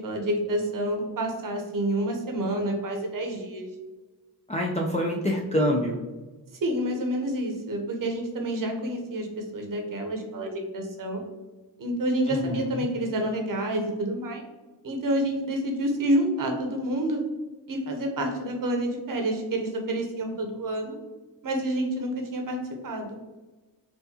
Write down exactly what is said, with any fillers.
pela dictação, passar, assim, uma semana, quase dez dias. Ah, então foi um intercâmbio. Sim, mais ou menos isso, porque a gente também já conhecia as pessoas daquela escola de equitação, então a gente já sabia Uhum. também que eles eram legais e tudo mais, então a gente decidiu se juntar todo mundo e fazer parte da colônia de férias que eles ofereciam todo ano, mas a gente nunca tinha participado.